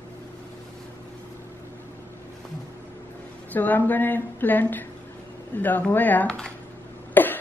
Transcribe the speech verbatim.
So I'm going to plant the Hoya